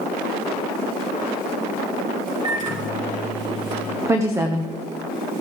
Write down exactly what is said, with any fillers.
twenty-seven.